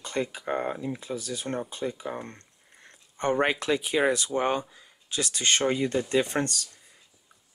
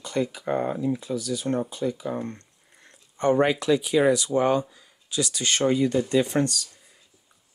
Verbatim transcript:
click, uh, let me close this one. I'll click, um, I'll right click here as well, just to show you the difference.